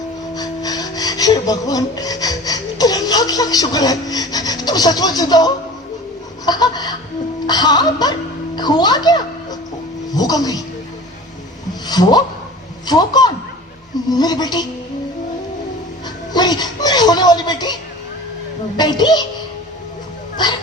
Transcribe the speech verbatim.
हे भगवान, तेरा लाख लाख शुक्र है, तुम सचमुच जिंदा हो। हाँ, पर हुआ क्या? वो कौन गई? वो वो कौन? मेरी बेटी, मेरी मेरी होने वाली बेटी। बेटी? पर